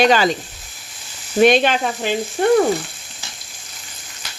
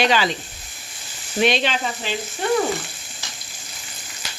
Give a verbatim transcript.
వేగాలి. వేగాక ఫ్రెండ్స్